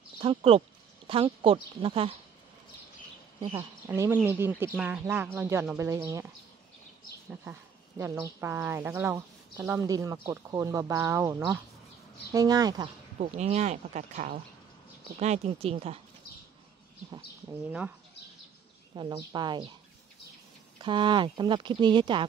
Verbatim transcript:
ทั้งกลบทั้งกดนะคะนี่ค่ะอันนี้มันมีดินติดมาลากเราหย่อนลงไปเลยอย่างเงี้ยนะคะหย่อนลงไปแล้วก็เราตะล่อมดินมากดโคนเบาๆเนาะง่ายๆค่ะปลูกง่ายๆผักกาดขาวปลูกง่ายจริงๆค่ะนะคะอย่างนี้เนาะหย่อนลงไปค่ะสำหรับคลิปนี้ยะจ๋า